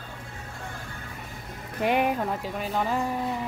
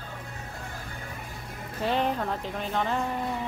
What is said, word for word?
Oke, sono channel ini